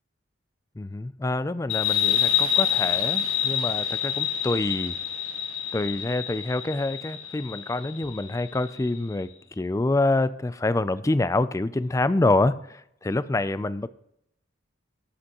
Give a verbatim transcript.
Ừm hứm. Ờ, đối mình, à, mình nghĩ là có có thể, nhưng mà thật ra cũng tùy, tùy theo tùy theo cái hê cái phim mình coi. Nếu như mà mình hay coi phim về, kiểu, ơ, t phải vận động trí não, kiểu, trinh thám đồ á, thì lúc này mình bật